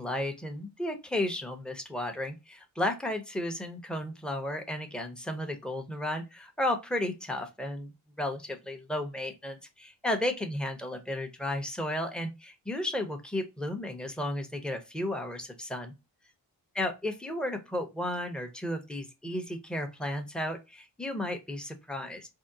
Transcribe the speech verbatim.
light and the occasional mist watering. Black eyed Susan, coneflower, and again some of the goldenrod are all pretty tough and relatively low maintenance. Yeah, they can handle a bit of dry soil and usually will keep blooming as long as they get a few hours of sun. Now, if you were to put one or two of these easy care plants out, you might be surprised.